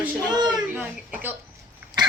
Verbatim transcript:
Ikaw.